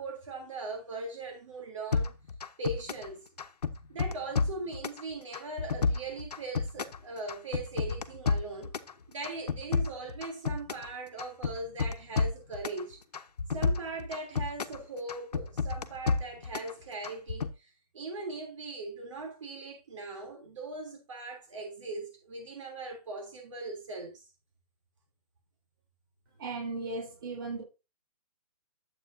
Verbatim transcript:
quote from the version who learn patience. That also means we never really face, uh, face anything alone. There is, there is always some part of us that has courage, some part that has hope, some part that has clarity. Even if we do not feel it now, those parts exist within our possible selves. And yes, even